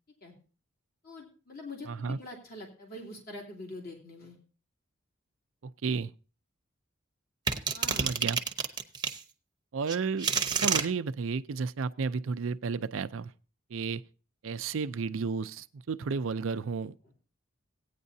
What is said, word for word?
ठीक है? तो मतलब मुझे हाँ, खुद भी हाँ। बड़ा अच्छा लगता है वही उस तरह के वीडियो देखने में। ओके, हाँ, समझ गया। और अच्छा मुझे ये बताइए कि जैसे आपने अभी थोड़ी देर पहले बताया था कि ऐसे वीडियोज़ जो थोड़े वल्गर हों